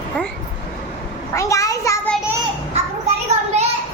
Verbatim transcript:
வெங்காய சாப்பாடு, அப்புறம் கறி குழம்பு.